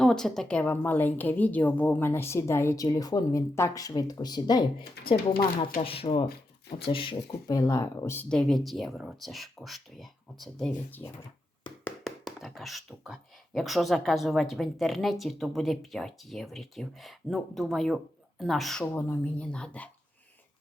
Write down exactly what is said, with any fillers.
Оце таке вам маленьке відео, бо у мене сідає телефон, він так швидко сідає. Це бумага та, що оце ж купила ось дев'ять євро. Оце ж коштує. Оце дев'ять євро. Така штука. Якщо заказувати в інтернеті, то буде п'ять євриків. Ну, думаю, на що воно мені треба.